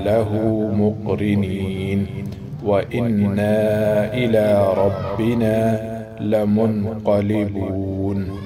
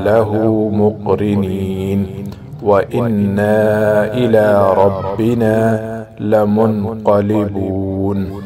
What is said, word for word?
له مقرنين وإنا إلى ربنا لمنقلبون.